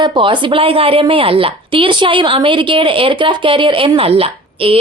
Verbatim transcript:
പോസിബിളായ കാര്യമേ അല്ല. തീർച്ചയായും അമേരിക്കയുടെ എയർക്രാഫ്റ്റ് കാരിയർ എന്നല്ല.